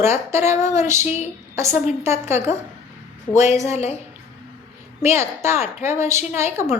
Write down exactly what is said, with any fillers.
चौऱ्याहत्तराव्या वर्षी असं म्हणतात का गं? वय झालंय. मी आत्ता आठव्या वर्षी नाही का म्हणू